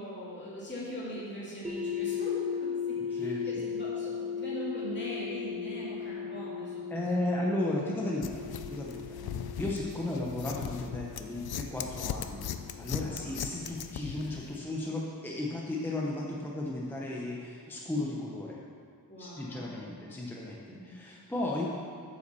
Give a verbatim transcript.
Uhm, sia che ho le diversi amici che sono così, che Sì. si fa so ti vedono con Neri, Nemo, Carbone subito. Ehm, allora ti dico la verità, ti dico la verità. Io siccome ho lavorato come ho detto in tre quattro anni, allora sì, sì tutti in un certo senso e e infatti ero arrivato proprio a diventare scuro di colore, Wow. sinceramente, sinceramente. Poi